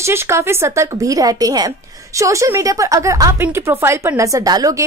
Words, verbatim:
काफी सतर्क भी रहते हैं। सोशल मीडिया पर अगर आप इनकी प्रोफाइल पर नजर डालोगे